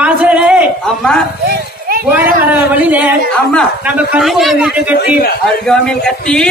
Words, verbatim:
ஆசரே அம்மா போற வர வழியில அம்மா நம்ம கல்வி வீட்டை கட்டி அருகாமையில் கட்டி